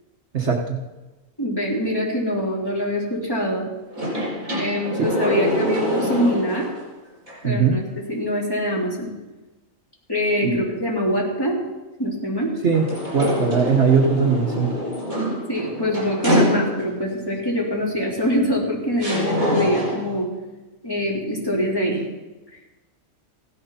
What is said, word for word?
Exacto. Ve, mira que no, no lo había escuchado. Em, o sea, sabía que había uno similar, pero no, Ujú. especi- no ese de Amazon. Eh, creo que se llama Wattpad, si no estoy mal. Sí, Wattpad, hay hay otro también, sí. Sí, pues no conozco más, pero pues es el que yo conocía, sobre todo porque ahí leía como eh, historias de ahí.